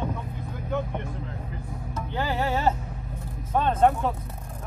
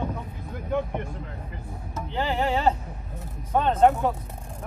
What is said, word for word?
Yeah, yeah, yeah. As far as I'm concerned.